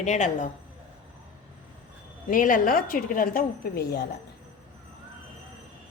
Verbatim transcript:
నీళ్ళల్లో నీళ్ళల్లో చిటికెడంతా ఉప్పు వేయాలి.